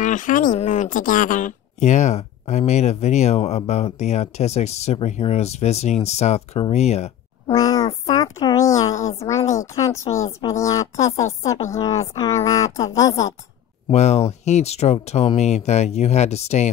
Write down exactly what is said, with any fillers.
our honeymoon together. Yeah, I made a video about the autistic superheroes visiting South Korea. Well, South Korea is one of the countries where the autistic superheroes are allowed to visit. Well, Heatstroke told me that you had to stay